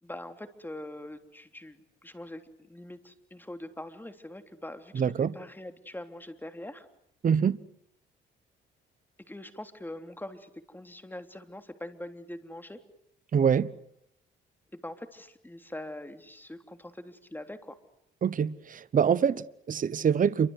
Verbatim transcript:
Bah, en fait, heu, tu tu je mangeais limite une fois ou deux par jour et c'est vrai que, bah, vu qu'il était D'accord. pas réhabitué à manger derrière Mmh mh. et que je pense que mon corps, il s'était conditionné à se dire: «Non, c'est pas une bonne idée de manger» Ouais. et bah, en fait, il se il ça il se contentait de ce qu'il avait, quoi. OK. Bah, en fait, c'est c'est vrai que